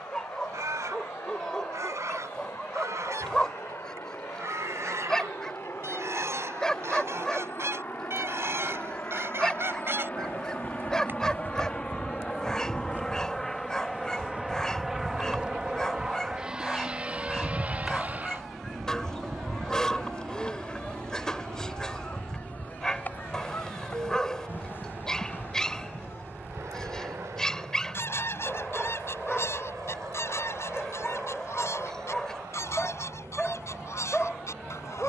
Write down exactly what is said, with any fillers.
(no speech)